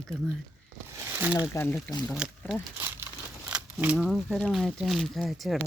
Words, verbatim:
നിങ്ങൾ കണ്ടിട്ടുണ്ടോ? അത്ര മനോഹരമായിട്ടാണ് കാഴ്ച കിടക്കുന്നത്.